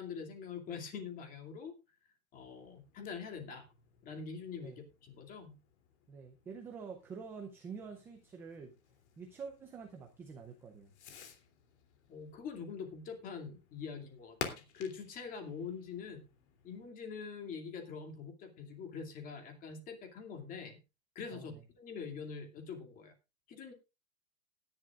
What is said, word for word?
사람들의 생명을 구할 수 있는 방향으로 어, 판단을 해야 된다라는 게 희준님 네. 의견이신 거죠? 네. 예를 들어 그런 중요한 스위치를 유치원생한테 맡기진 않을 거 아니에요. 어, 그건 조금 더 복잡한 이야기인 것 같아요. 그 주체가 뭔지는 인공지능 얘기가 들어가면 더 복잡해지고, 그래서 제가 약간 스텝백 한 건데, 그래서 어, 저 네. 희준님의 의견을 여쭤본 거예요. 희준